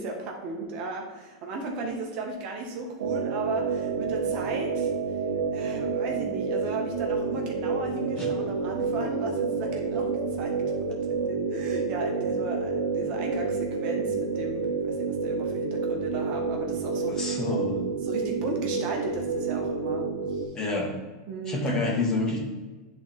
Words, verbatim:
Sehr packend, ja. Am Anfang fand ich das, glaube ich, gar nicht so cool, aber mit der Zeit, äh, weiß ich nicht, also habe ich dann auch immer genauer hingeschaut am Anfang, was jetzt da genau gezeigt wird in, den, ja, in dieser, in dieser Eingangssequenz mit dem, ich weiß nicht, was der immer für Hintergründe da haben, aber das ist auch so, so. so richtig bunt gestaltet, das ist ja auch immer. Ja, ich habe da gar nicht so wirklich